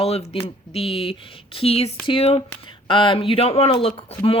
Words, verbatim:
all of the, the keys to. Um, you don't want to look more